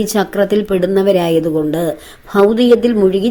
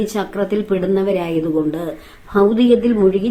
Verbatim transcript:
ഈ ചക്രത്തിൽ പെടുന്നവരായതുകൊണ്ട് ഭൗതികത്തിൽ മുഴുകി